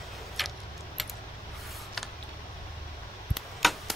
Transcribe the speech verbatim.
(no speech)